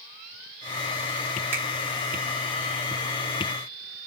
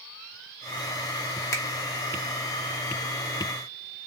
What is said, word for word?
(no speech)